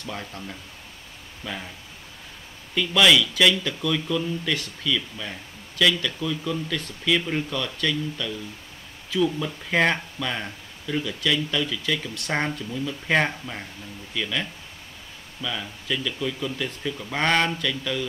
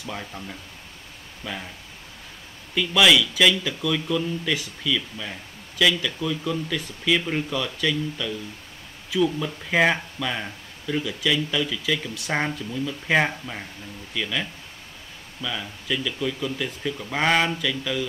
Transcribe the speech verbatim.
bài tầm này mà tí bảy tranh từ côi côn tê sụp hiệp mà tranh từ côi côn tê sụp hiệp rồi có tranh từ chuột mất phe mà rồi có tranh từ chỉ chơi cầm san chỉ muốn mất phe mà là một tiền đấy mà tranh từ côi côn tê sụp hiệp của ban tranh từ